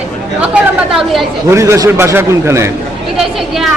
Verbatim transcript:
ঘড়ি দাসের বাসা কোনখানে?